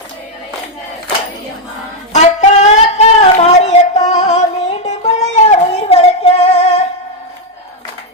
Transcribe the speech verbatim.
அக்கா அக்கா மாரியக்கா மீண்டும் பிள்ளைய உயிர் வளைக்க